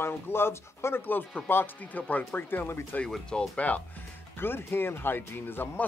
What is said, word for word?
vinyl gloves, one hundred gloves per box, detailed product breakdown. Let me tell you what it's all about. Good hand hygiene is a must.